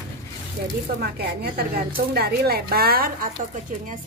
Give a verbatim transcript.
Jadi pemakaiannya tergantung dari lebar atau kecilnya